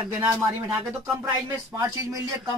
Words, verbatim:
बिना अलमारी में ढाके, तो कम प्राइस में स्मार्ट चीज मिल रही है, कम